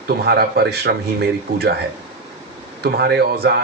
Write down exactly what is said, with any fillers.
तुम्हारा परिश्रम ही मेरी पूजा है। तुम्हारे औजार